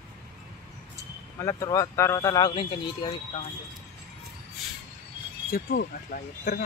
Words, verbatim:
మళ్ళీ తర్వాత తర్వాత లాగు ఇంకా నీట్గా తిప్పుతామని చెప్పి చెప్పు అట్లా చెప్తారు.